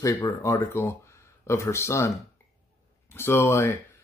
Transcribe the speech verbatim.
newspaper article of her son. So I